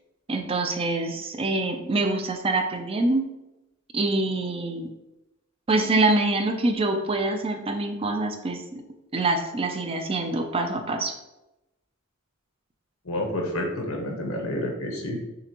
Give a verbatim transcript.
Entonces, eh, me gusta estar aprendiendo y pues en la medida en lo que yo pueda hacer también cosas, pues las, las iré haciendo paso a paso. Bueno, perfecto, realmente me alegra que sí.